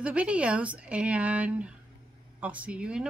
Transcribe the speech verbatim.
the videos, and I'll see you in a